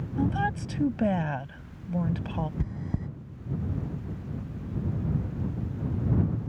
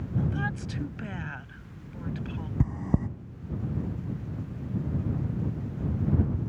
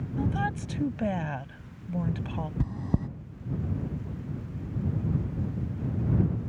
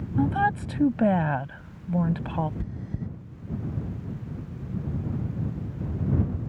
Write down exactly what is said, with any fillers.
Well, that's too bad, warned Paul.